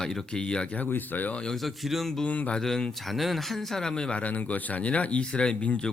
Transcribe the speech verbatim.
이렇게 이야기하고 있어요. 여기서 기름 부음 받은 자는 한 사람을 말하는 것이 아니라 이스라엘 민족